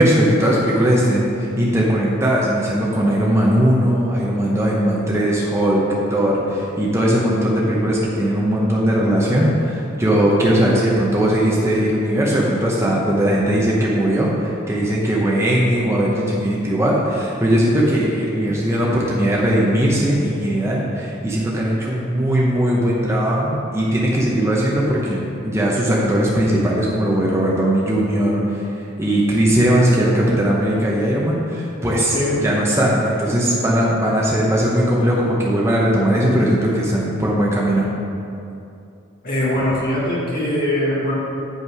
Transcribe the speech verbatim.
Eso, todas las películas estén interconectadas, iniciando con Iron Man uno, Iron Man dos, Iron Man tres, Hulk, Thor y todo ese montón de películas que tienen un montón de relación. Yo quiero saber si de pronto vos seguiste el universo, de pronto hasta donde la gente dice que murió, que dicen que fue Endgame o Avengers Infinity igual, pero yo siento que el universo tiene la oportunidad de redimirse en general y siento que han hecho un muy muy buen trabajo y tienen que seguirlo haciendo porque ya sus actores principales como lo fue Robert Downey junior y Chris Evans, que era Capitán América y Iron Man, pues ya no están, entonces van a, van a ser, va a ser muy complejo como que vuelvan a retomar eso, pero siento que están por buen camino. Eh, bueno, fíjate que, bueno,